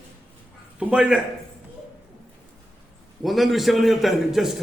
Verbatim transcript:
ತುಂಬ ಇದೆ. ಒಂದೊಂದು ವಿಷಯವನ್ನು ಹೇಳ್ತಾ ಇದ್ದೀನಿ ಜಸ್ಟ್